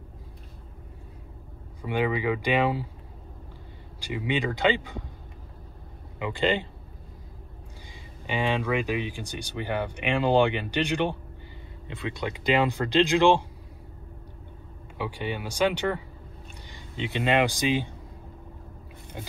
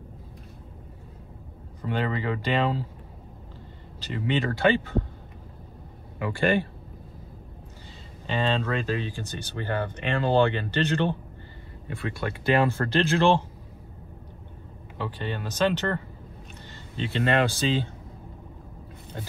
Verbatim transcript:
From there we go down to meter type. Okay. And right there you can see, so we have analog and digital. If we click down for digital, okay, in the center, you can now see a